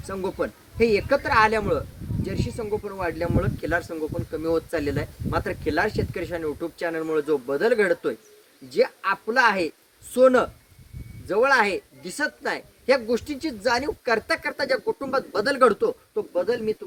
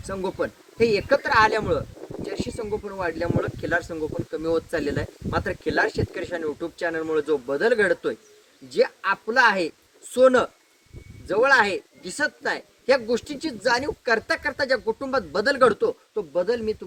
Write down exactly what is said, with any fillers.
संगोपन हे एकत्र आल्यामुळं जर्सी संगोपन वाढल्यामुळं खिलार संगोपन कमी होत चाललेलं आहे. मात्र खिलार शेतकरी शान यूट्यूब चॅनलमुळे जो बदल घडतोय, जे आपलं आहे सोनं जवळ आहे दिसत नाही, ह्या गोष्टींची जाणीव करता करता ज्या कुटुंबात बदल घडतो तो बदल मी